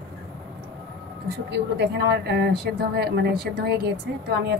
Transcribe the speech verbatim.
তো শুটকিগুলো দেখেন আমার সেদ্ধ হয়ে মানে সেদ্ধ হয়ে গিয়েছে। তো আমি